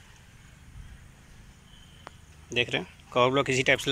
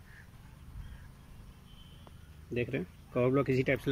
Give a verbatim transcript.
देख रहे हैं कवर ब्लॉक इसी टाइप से